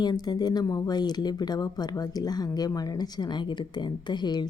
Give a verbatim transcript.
ಅಂತಂದೆ ನಮ್ಮ ಅವ್ವ ಇರಲಿ ಬಿಡವ ಪರವಾಗಿಲ್ಲ ಹಾಗೆ ಮಾಡೋಣ ಚೆನ್ನಾಗಿರುತ್ತೆ ಅಂತ ಹೇಳ್